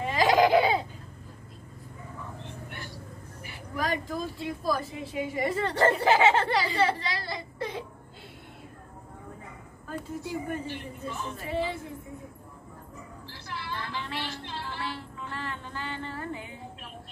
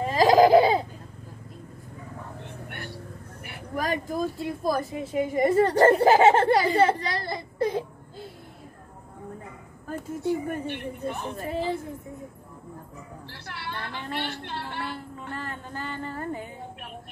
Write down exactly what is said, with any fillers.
One, two, three, four, six, six, six, seven, seven. One, two, three, four, six, six, six, six, six, six.